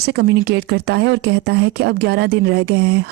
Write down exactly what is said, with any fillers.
से कम्युनिकेट करता है और कहता है कि अब ग्यारह दिन रह गए हैं,